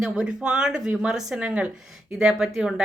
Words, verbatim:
ഒരുപാട് വിമർശനങ്ങൾ ഇതേപ്പറ്റി ഉണ്ടായി.